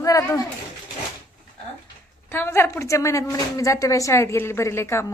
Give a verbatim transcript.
जरा तू थांब जरा पुढच्या महिन्यात म्हणे मी जाते बाई शाळेत गेलेली बरेले काम